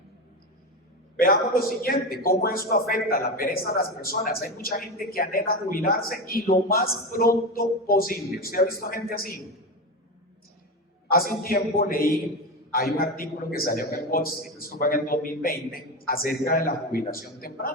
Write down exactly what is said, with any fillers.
Veamos lo siguiente, cómo eso afecta la pereza a las personas. Hay mucha gente que anhela jubilarse y lo más pronto posible. ¿Usted ha visto gente así? Hace un tiempo leí, hay un artículo que salió en el Wall Street, esto fue en el dos mil veinte, acerca de la jubilación temprana.